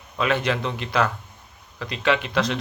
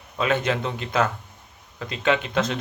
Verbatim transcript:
oleh jantung kita ketika kita sudah